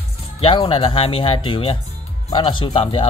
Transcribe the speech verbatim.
Giá con này là hai mươi hai triệu nha. Bác nào sưu tầm thì alo